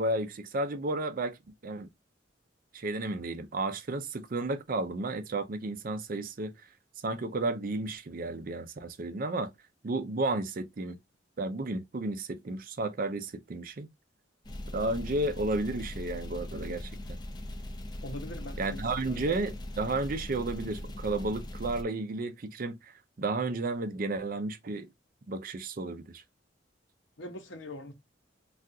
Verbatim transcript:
bayağı yüksek. Sadece bu ara belki yani şeyden emin değilim. Ağaçların sıklığında kaldım ben. Etrafındaki insan sayısı sanki o kadar değilmiş gibi geldi bir an sen söyledin ama bu bu an hissettiğim ben bugün bugün hissettiğim şu saatlerde hissettiğim bir şey. Daha önce olabilir bir şey yani bu arada da gerçekten. Olabilir ben. Yani daha önce daha önce şey olabilir. O kalabalıklarla ilgili fikrim daha önceden ve genellenmiş bir bakış açısı olabilir. Ve bu seni yordu.